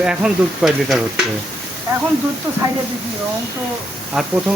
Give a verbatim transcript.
এখন দুধ কয় লিটার হচ্ছে? এখন দুধ তো সাইডে দিদি তো। আর প্রথম